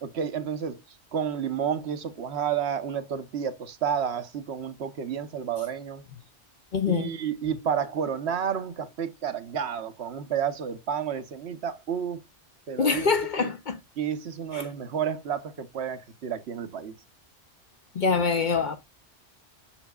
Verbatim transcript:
Ok, entonces con limón, queso, cuajada, una tortilla tostada, así con un toque bien salvadoreño. Ujú. Y, y para coronar un café cargado con un pedazo de pan o de semita, uff, te lo digo que ese es uno de los mejores platos que pueden existir aquí en el país. Ya me dio